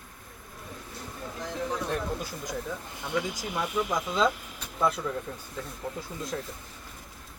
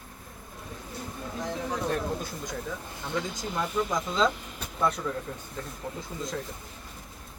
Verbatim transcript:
কত সুন্দর শাড়িটা আমরা দিচ্ছি মাত্র পাঁচ হাজার পাঁচশো টাকা। ফ্রেন্ডস দেখেন কত সুন্দর শাড়িটা।